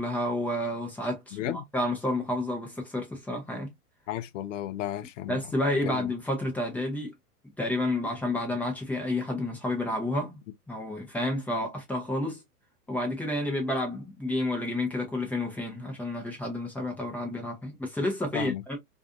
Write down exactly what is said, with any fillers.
لها و- وساعات بجد. على مستوى المحافظة، بس خسرت الصراحة يعني. عاش والله، والله عاش يعني. بس بقى ايه، بعد جامد. فترة اعدادي تقريبا، عشان بعدها ما عادش فيها اي حد من اصحابي بيلعبوها او فاهم، فوقفتها خالص. وبعد كده يعني بقيت بلعب جيم ولا جيمين كده كل فين وفين، عشان ما فيش حد من اصحابي يعتبر قاعد بيلعب يعني. بس لسه فيا فاهمك. فاهم؟